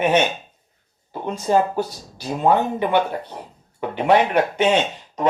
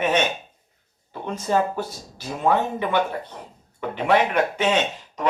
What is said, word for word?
रखते हैं तो उनसे आप कुछ डिमांड मत रखिए। तो डिमांड रखते हैं तो